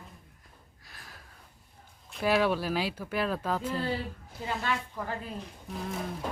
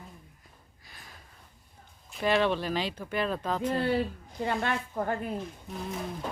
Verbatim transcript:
পেয়ারা বলে নাই তো, পেয়ারা তো আছে।